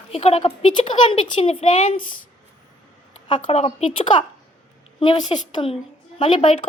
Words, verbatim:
ఇక్కడ ఒక పిచ్చుక కనిపించింది ఫ్రెండ్స్. అక్కడ ఒక పిచ్చుక నివసిస్తుంది. మళ్ళీ బయటకు